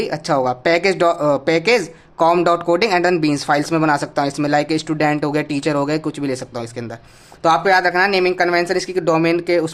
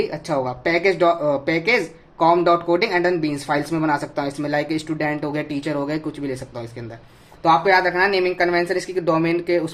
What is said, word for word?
अच्छा होगा। Package package com dot coding and then beans files में बना सकता हूँ इसमें, लाइक स्टूडेंट हो गए, टीचर हो गए, कुछ भी ले सकता हूँ इसके अंदर। तो आपको याद रखना नेमिंग कन्वेंशन इसकी डोमेन के